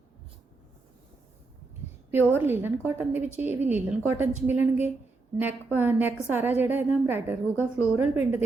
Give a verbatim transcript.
Pure linen cotton ਦੇ ਵਿੱਚ ਇਹ ਵੀ ਲੀਲਨ ਕਾਟਨ 'ਚ ਮਿਲਣਗੇ। ਨੈਕ ਨੈਕ ਸਾਰਾ ਜਿਹੜਾ ਇਹਦਾ ਐਮਬਰਾਇਡਰ ਹੋਊਗਾ ਫਲੋਰਲ ਪ੍ਰਿੰਟ ਦੇ